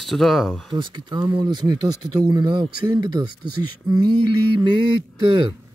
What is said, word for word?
Hast du da auch? Das geht auch mal mit das da unten auch. Seht ihr das? Das ist Millimeter.